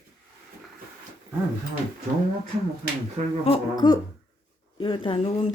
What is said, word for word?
아, 이상하게 정확한 목소리 설명하고. 어, 그, 이거 다 녹음